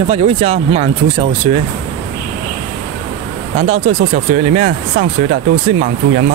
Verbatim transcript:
前方有一家满族小学，难道这所小学里面上学的都是满族人吗？